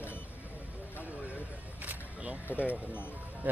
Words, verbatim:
Hello?